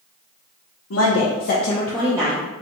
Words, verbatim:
Monday, September twenty-ninth,